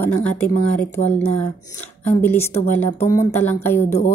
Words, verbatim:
ng ating mga ritual na ang bilis tumalab, pumunta lang kayo doon.